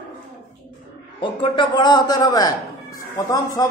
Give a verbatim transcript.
অক্ষরটা বড় হাতের হবে প্রথম শব্দ